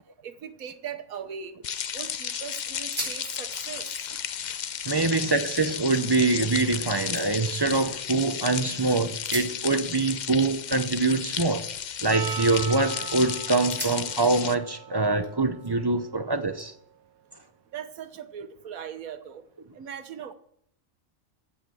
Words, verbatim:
If we take that away, would people still chase success? Maybe success would be redefined. Uh, Instead of who earns more, it would be who contributes more. Like your worth would come from how much uh, good you do for others. That's such a beautiful idea, though. Imagine a